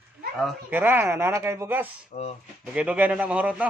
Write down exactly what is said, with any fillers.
Oh. Kira, nana kay bugas. Oh. Dugay-dugay na na mahurot no.